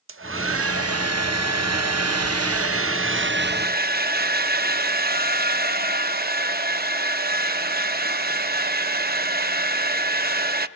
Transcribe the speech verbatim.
(no speech)